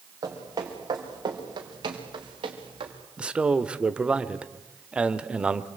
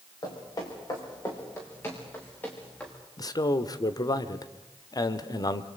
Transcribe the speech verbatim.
The stoves were provided, and an